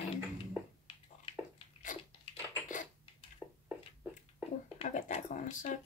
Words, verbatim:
I'll get that going in a sec.